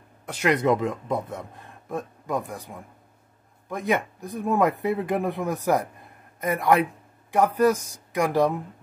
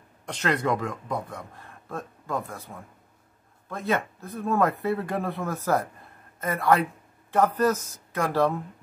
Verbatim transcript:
Australia's go above them, but above this one. But yeah, this is one of my favorite Gundams from the set, and I got this Gundam